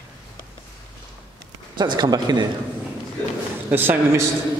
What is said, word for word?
I'd like to come back in here. There's something we missed.